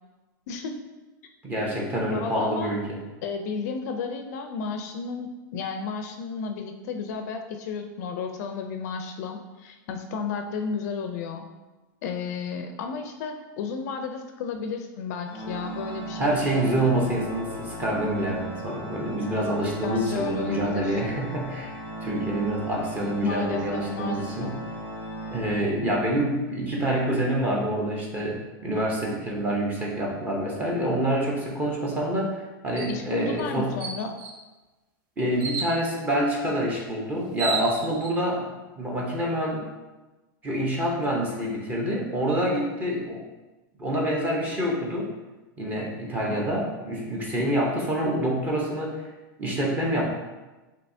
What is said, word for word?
Gerçekten öyle, Ama pahalı bir sana ülke. e, bildiğim kadarıyla maaşının yani maaşınla birlikte güzel bir hayat geçiriyorsun orada ortalama bir maaşla. Yani standartların güzel oluyor. E, ama işte uzun vadede sıkılabilirsin belki ya böyle bir Her şeyin şeyde. güzel olması insanı sı- sıkar değil mi bir yerden sonra? Böyle biz biraz alıştığımız için Motivasyonunu burada mücadeleye, düşürür Türkiye'nin biraz aksiyonlu mücadeleye maalesef alıştığımız için. maalesef. Ee, ya benim iki tane kuzenim vardı orada, işte üniversite bitirdiler, yüksek yaptılar vesaire. Onlarla çok sık konuşmasam da hani İş e, buldular mı sos- sonra? e, bir tanesi Belçika'da iş buldu. Ya aslında burada ma- makine mühendisliği, inşaat mühendisliği bitirdi. Orada gitti, ona benzer bir şey okudu. Yine İtalya'da. Üst- Yükseğini yaptı. Sonra doktorasını işletme mi yaptı?